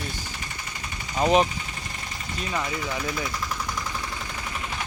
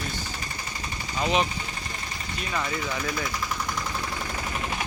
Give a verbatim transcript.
आवक तीन हारी झालेले आहेत.